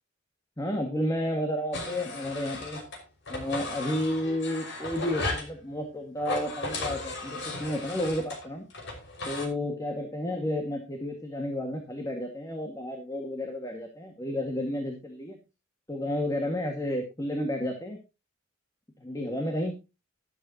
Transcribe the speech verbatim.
हाँ, बिल्कुल मैं बता रहा हूँ आपको, हमारे यहाँ पे अ, अभी कोई भी मतलब मोस्ट ऑफ द टाइम क्या होता है, जब कुछ नहीं होता ना लोगों के पास काम, तो क्या करते हैं, जो है अपना खेत वेत से जाने के बाद में खाली बैठ जाते हैं और बाहर रोड वगैरह पे बैठ जाते हैं। वही वैसे गर्मियाँ जैसे चल रही है, तो गाँव वगैरह में ऐसे खुले में बैठ जाते हैं, ठंडी हवा में कहीं।